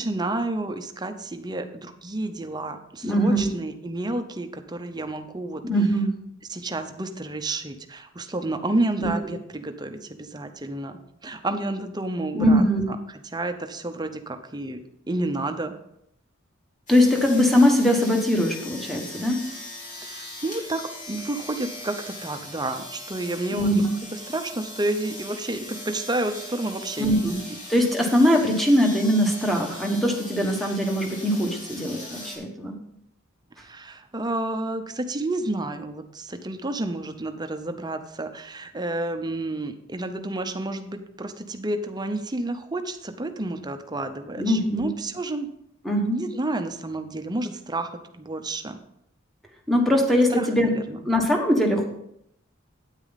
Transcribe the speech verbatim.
Начинаю искать себе другие дела, Мгм. срочные и мелкие, которые я могу вот Мгм. сейчас быстро решить. Условно: "А мне надо обед Мгм. приготовить обязательно, а мне надо дома убраться". Мгм. Хотя это всё вроде как и и не надо. То есть ты как бы сама себя саботируешь, получается, да? Ну, так выходит как-то так, да, что я мне вот Мгм. настолько страшно, что я и вообще предпочитаю в эту сторону вообще не Мгм. идти. То есть основная причина- это именно страх, а не то, что тебе на самом деле, может быть, не хочется делать вообще этого? А, кстати, не знаю, вот с этим тоже, может, надо разобраться. Эм, иногда думаешь, а может быть, просто тебе этого не сильно хочется, поэтому ты откладываешь. Но Мгм. всё же, не Мгм. знаю на самом деле, может, страха тут больше. Ну, просто если Страха, тебе наверно. на самом деле хо